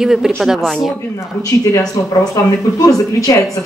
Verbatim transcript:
преподавания. Особенно учителя основ православной культуры заключается